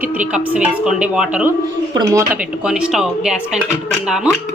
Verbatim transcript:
Three cups వేసుకోండి water. ఇప్పుడు మూత పెట్టుకొని స్టవ్ గ్యాస్ పైన పెట్టుకుందాము.